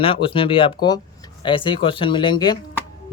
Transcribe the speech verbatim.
ना, उसमें भी आपको ऐसे ही क्वेश्चन मिलेंगे